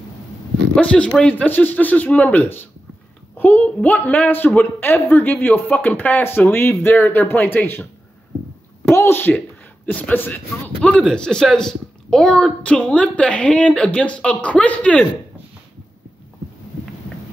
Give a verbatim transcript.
Let's just raise, let's just, let's just remember this. Who, what master would ever give you a fucking pass to leave their, their plantation? Bullshit. It's, it's, look at this. It says, or to lift a hand against a Christian.